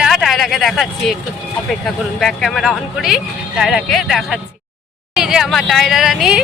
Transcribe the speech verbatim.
টায়রাকে দেখাচ্ছি, একটু অপেক্ষা করুন, ব্যাক ক্যামেরা অন করি, টায়রাকে দেখাচ্ছি। এই যে আমার টায়রা রানী।